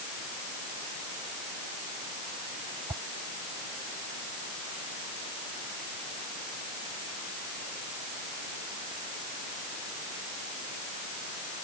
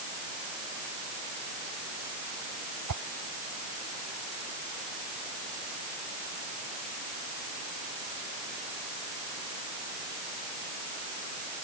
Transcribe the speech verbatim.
(no speech)